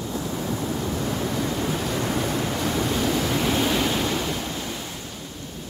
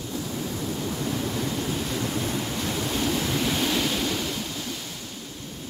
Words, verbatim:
(no speech)